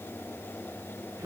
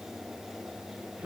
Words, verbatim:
(no speech)